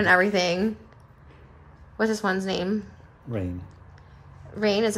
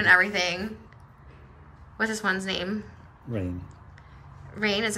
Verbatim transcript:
and everything. What's this one's name? Rain. Rain is